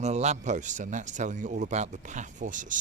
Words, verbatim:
on a lamppost, and that's telling you all about the Paphos